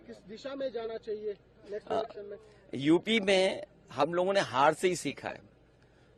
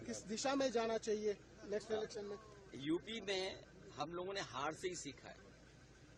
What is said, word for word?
किस दिशा में जाना चाहिए नेक्स्ट इलेक्शन में? यूपी में हम लोगों ने हार से ही सीखा है।